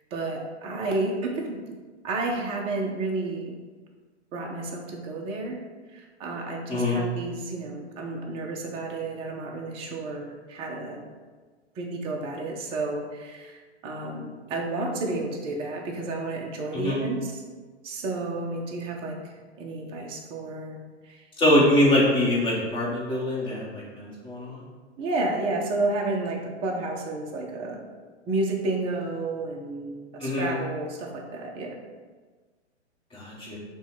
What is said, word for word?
but I I haven't really brought myself to go there. Uh, I just have Mhm. these, you know, I'm nervous about it, and I'm not really sure how to really go about it. So um, I want to be able to do that because I want to enjoy the Mhm. events. So, I mean, do you have like any advice for? So you mean like the like apartment building that have like events going on? Yeah, yeah. So having like the clubhouses, like a music bingo and a Mhm. Scrabble, stuff like that. Yeah. Gotcha.